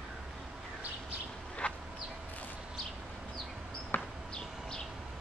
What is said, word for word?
(no speech)